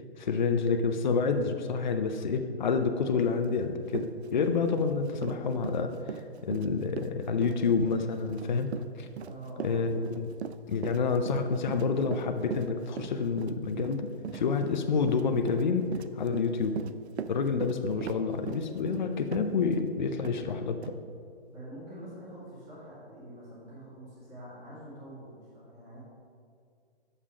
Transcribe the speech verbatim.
في الرينج ده كده، بس ما بعدش بصراحة يعني، بس ايه عدد الكتب اللي عندي قد كده، غير بقى طبعا ان انت سامعهم على ال- على اليوتيوب مثلا، فاهم. آه، يعني انا انصحك نصيحة برضه لو حبيت انك تخش في المجال ده، في واحد اسمه دوما ميكافين على اليوتيوب. الراجل ده بسم الله ما شاء الله عليه، بيس- بيقرا الكتاب ويطلع يشرح لك بقى. آه، ممكن مثلا ياخد في الشرح قد ايه؟ مثلا ممكن ياخد نص ساعة؟ انا عايزه يطول في الشرح يعني.